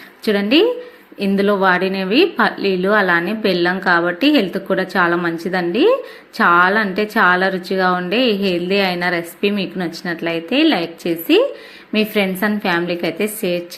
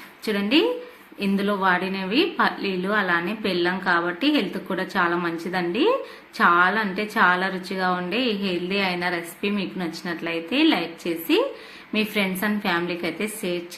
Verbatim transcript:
చూడండి ఇందులో వాడినవి పల్లీలు అలానే బెల్లం కాబట్టి హెల్త్ కూడా చాలా మంచిదండి. చాలా అంటే చాలా రుచిగా ఉండే ఈ హెల్దీ అయిన రెసిపీ మీకు నచ్చినట్లయితే లైక్ చేసి మీ ఫ్రెండ్స్ అండ్ ఫ్యామిలీకి అయితే షేర్